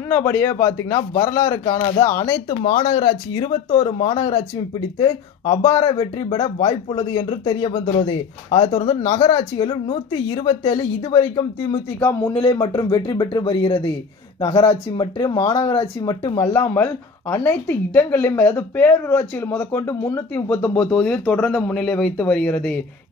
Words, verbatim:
முன்னபடியே பார்த்தீங்கன்னா வரலாறு காணாத அனைத்து மாநகராட்சி இருபத்தோரு மாநகராட்சியும் பிடித்து அபார வெற்றி பெற வாய்ப்புள்ளது என்று தெரிய வந்துள்ளது. அதை தொடர்ந்து நகராட்சிகளும் நூற்றி இருபத்தேழு இதுவரைக்கும் திமுக முன்னிலை மற்றும் வெற்றி பெற்று வருகிறது. நகராட்சி மற்றும் மாநகராட்சி மட்டும் அல்லாமல் அனைத்து இடங்களிலும், அதாவது பேரூராட்சிகள் முதற்கொண்டு முன்னூற்றி முப்பத்தி ஒன்பது தொகுதியில் தொடர்ந்து முன்னிலை வைத்து வருகிறது.